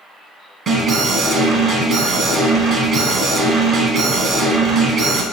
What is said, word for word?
(no speech)